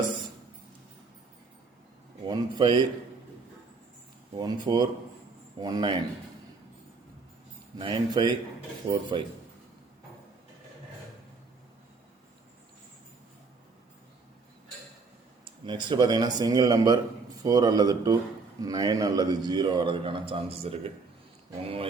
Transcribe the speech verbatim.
one five one four one nine nine five four five. Next பார்த்தீங்கன்னா single number four அல்லது two nine அல்லது zero வரதுக்கான chances இருக்குது. உங்கள்